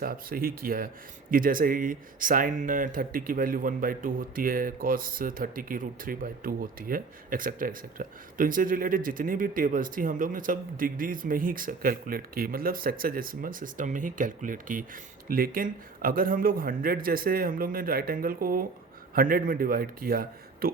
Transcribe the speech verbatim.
हिसाब से ही किया है कि जैसे कि साइन थर्टी की वैल्यू वन बाई टू होती है, कॉस थर्टी की रूट थ्री बाई टू होती है, एक्सेट्रा एक्सेट्रा। तो इनसे रिलेटेड जितनी भी टेबल्स थी हम लोग ने सब डिग्रीज में ही कैलकुलेट की, मतलब सेक्साडेसिमल सिस्टम में ही कैलकुलेट की। लेकिन अगर हम लोग हंड्रेड जैसे हम लोग ने राइट एंगल को हंड्रेड में डिवाइड किया तो